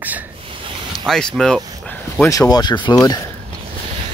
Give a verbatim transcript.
Ice melt, windshield washer fluid.